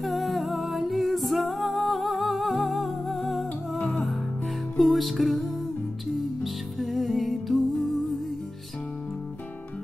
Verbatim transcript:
realizar os grandes feitos